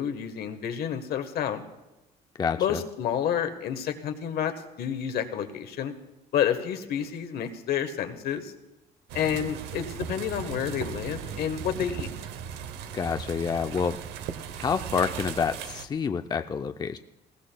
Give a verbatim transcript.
food using vision instead of sound. Gotcha. Most smaller insect hunting bats do use echolocation, but a few species mix their senses, and it's depending on where they live and what they eat. Gotcha. Yeah. Well, how far can a bat see with echolocation?